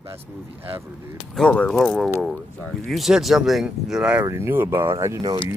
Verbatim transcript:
Best movie ever, dude. Hold on, hold on, hold on. Sorry. You said something that I already knew about. I didn't know you